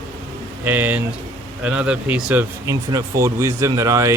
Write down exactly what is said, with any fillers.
And another piece of infinite Ford wisdom that I